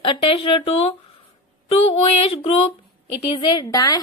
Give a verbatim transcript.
attached to two O H group. It is a di